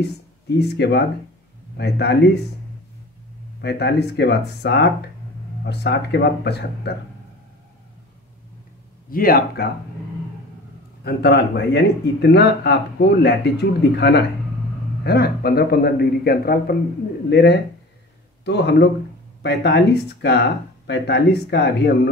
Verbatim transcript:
तीस के बाद पैंतालीस, पैंतालीस के बाद साठ और साठ के बाद पचहत्तर। ये आपका अंतराल हुआ है, यानी इतना आपको लैटिट्यूड दिखाना है, है ना। पंद्रह पंद्रह डिग्री के अंतराल पर ले रहे हैं। तो हम लोग पैंतालीस का पैंतालीस का अभी हम